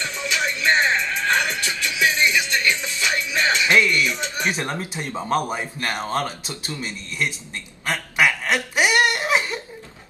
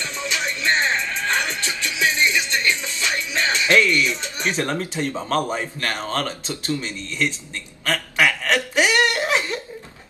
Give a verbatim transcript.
Hey, he said, let me tell you about my life now. I done took too many hits, nigga.